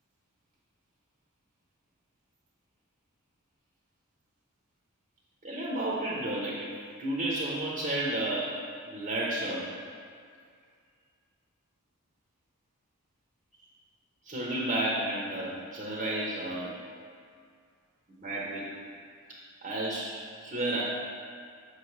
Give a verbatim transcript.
Tell me about it. Uh, like today, someone said, uh, "Let's uh, circle back and uh, summarize uh, that week." I swear